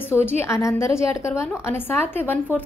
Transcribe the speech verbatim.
સોજી આના અંદર જ એડ કરવાનું અને સાથે વન ફોર્થ